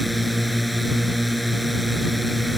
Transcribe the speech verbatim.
(no speech)